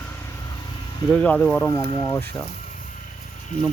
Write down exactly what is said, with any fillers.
ఈరోజు ఆదివారం అమావాస్య.